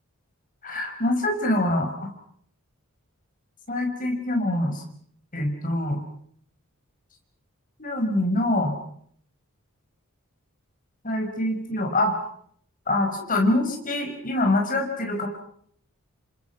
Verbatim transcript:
間違ってるのかな。最低気温、えっと、水曜日の最低気温、あ、あ、ちょっと認識、今間違ってるか